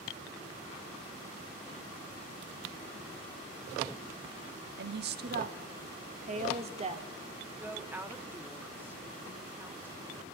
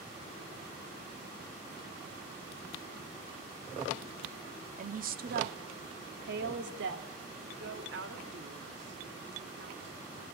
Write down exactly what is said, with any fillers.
And he stood up, pale as death. Go out of